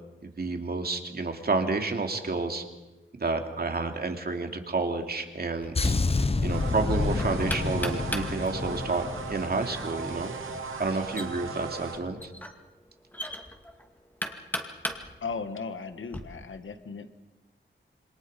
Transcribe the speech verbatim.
the most, you know, foundational skills that I had entering into college and, you know, probably more foundational than anything else I was taught in high school, you know? I don't know if you agree with that sentiment. Oh no, I do. I, I definitely